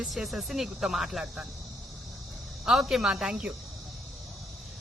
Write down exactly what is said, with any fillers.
చేసేసి నీకుతో మాట్లాడతాను. ఓకే మా, థ్యాంక్ యూ.